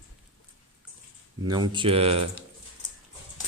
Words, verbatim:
Non que